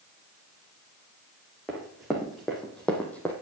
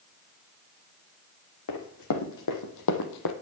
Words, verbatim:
(no speech)